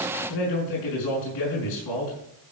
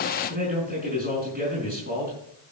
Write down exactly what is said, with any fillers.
And I don't think it is altogether his fault.